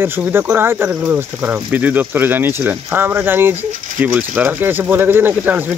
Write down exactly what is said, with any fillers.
এর সুবিধা করা হয় তার একটু ব্যবস্থা করা হবে। বিদ্যুৎ দপ্তরে জানিয়েছিলেন? হ্যাঁ আমরা জানিয়েছি। কি বলছে তারা? এসে বলে গেছে নাকি ট্রান্সমিট